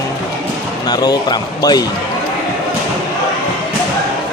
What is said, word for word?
ណារ៉ូប្រាំបី